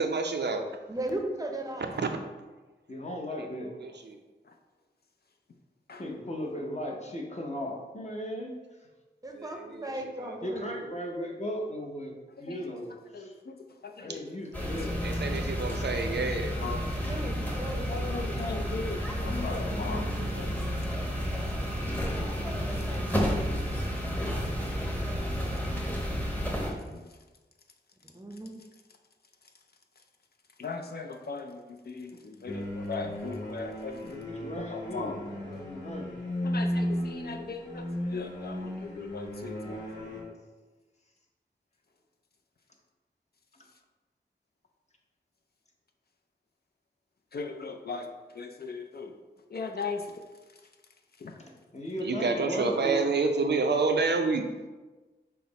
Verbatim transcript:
Também chegava. E aí o que era?以后我里面有个戏，你不是被外戏坑了没？ You can't bring it up with, you know. They say that he's gonna say, yeah. Not saying the fight would be they come back and back. That's what mom. Have you seen that big person? Yeah, I'm like six months. Cut it up like they said it do. Yeah, nice. You got your truck ass here to be a whole damn week.